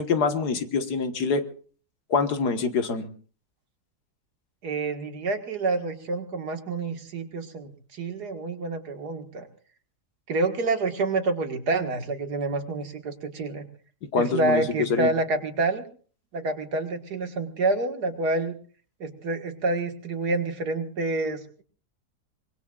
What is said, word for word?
que más municipios tiene en Chile, ¿cuántos municipios son? Eh, diría que la región con más municipios en Chile, muy buena pregunta. Creo que la región metropolitana es la que tiene más municipios de Chile. ¿Y cuántos es la municipios que está serían? La capital, la capital de Chile, Santiago, la cual este, está distribuida en diferentes